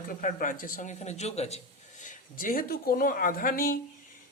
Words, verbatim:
নিউক্লিওফাইড ব্রাঞ্চের সঙ্গে এখানে যোগ আছে। যেহেতু কোনো আধানই